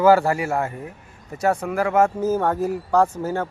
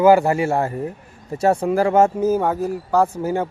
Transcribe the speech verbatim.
व्यवहार झालेला आहे. त्याच्या संदर्भात मी मागील पाच महिन्या